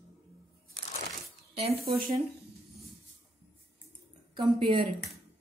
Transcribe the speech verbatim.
Tenth question. Compare